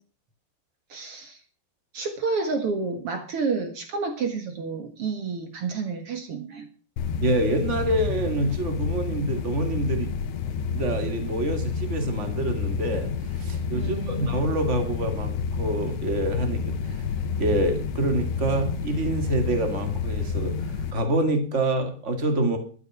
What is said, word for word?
슈퍼에서도 마트 슈퍼마켓에서도 이 반찬을 살 수 있나요? 예, 옛날에는 주로 부모님들, 어머님들이 다 이렇게 모여서 집에서 만들었는데 요즘은 나홀로 가구가 많고 예, 하니까 예, 그러니까 일 인 세대가 많고 해서 가보니까 어, 저도 뭐